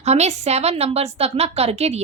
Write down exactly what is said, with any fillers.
हमें seven numbers तक ना करके दिया